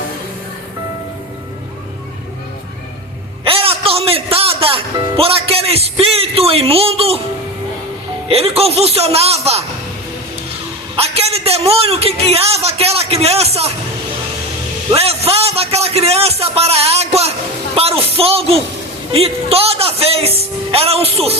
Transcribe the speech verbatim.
era atormentada por aquele espírito imundo, ele convulsionava. Aquele demônio que guiava aquela criança, levava aquela criança para a água, para o fogo, e toda vez era um sofrimento.